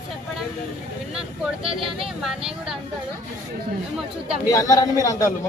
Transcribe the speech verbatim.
చెప్పడం విన్నాను, కొడుతుంది అని మా అన్నయ్య కూడా అంటాడు. ఏమో చూద్దాం.